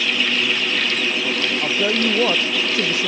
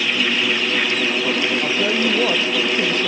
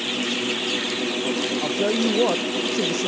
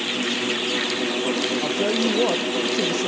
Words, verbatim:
I'll tell you what,